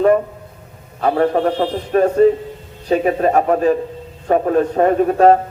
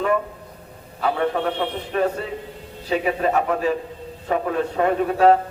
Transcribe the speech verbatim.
আমরা সদা সচেষ্ট আছি, সেক্ষেত্রে আপনাদের সকলের সহযোগিতা